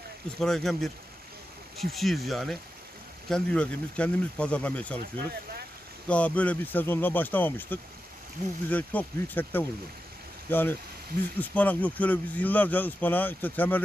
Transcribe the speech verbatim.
ıspanak eken bir çiftçiyiz yani. Kendi üretimimiz, kendimiz pazarlamaya çalışıyoruz. Daha böyle bir sezonla başlamamıştık. Bu bize çok büyük sekte vurdu. Yani biz ıspanak yok şöyle biz yıllarca ıspanağı işte temel